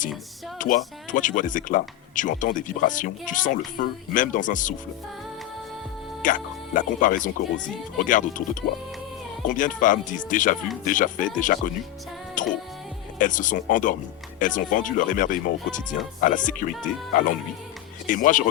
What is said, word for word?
Tim. Toi, toi tu vois des éclats, tu entends des vibrations, tu sens le feu, même dans un souffle. quatre. La comparaison corrosive. Regarde autour de toi. Combien de femmes disent déjà vu, déjà fait, déjà connu? Trop. Elles se sont endormies. Elles ont vendu leur émerveillement au quotidien, à la sécurité, à l'ennui. Et moi, je